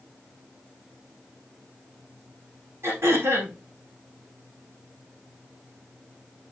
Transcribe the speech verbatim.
(no speech)